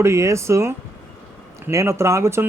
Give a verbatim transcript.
యేసు, నేను త్రాగుచున్న